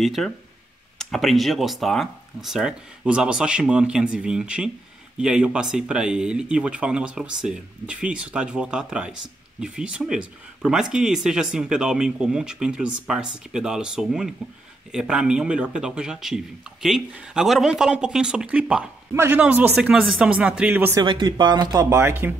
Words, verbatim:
Aprendi a gostar, certo? Eu usava só Shimano quinhentos e vinte. E aí eu passei pra ele e vou te falar um negócio pra você. Difícil, tá? De voltar atrás. Difícil mesmo. Por mais que seja assim um pedal meio comum, tipo entre os parceiros que pedalam eu sou o único, é, pra mim é o melhor pedal que eu já tive, ok? Agora vamos falar um pouquinho sobre clipar. Imaginamos você que nós estamos na trilha e você vai clipar na tua bike